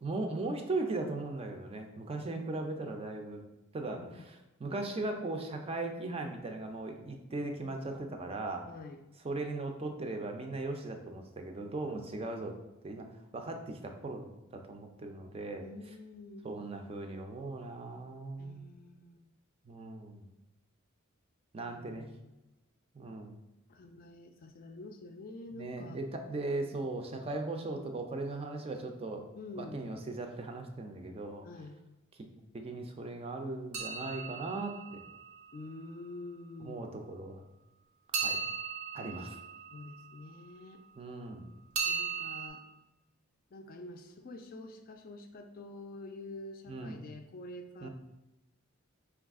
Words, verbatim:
もう、もう一息だと思うんだけどね。昔に比べたらだいぶ。ただ、昔はこう、社会規範みたいなのがもう一定で決まっちゃってたから、はい。それにのっとってればみんなよしだと思ってたけど、どうも違うぞって今、分かってきた頃だと思ってるのうで、ん。そんな風に思ううなん。ぁ。うん。なんてね。うん。考えさせられますよね。なんね、で、か、た、で、そう、社会保障とかお金の話はちょっうと脇にん。寄せちゃって話してるんだけど、はい。基本的にそれがあるんじゃないかなってうーん。思うところが、はい、あります。そうですね。うん。なんか、なんか今すごい少子化少子化という社会うん。で高齢化うん。